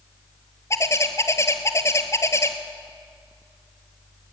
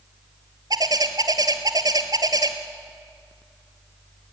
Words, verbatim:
(no speech)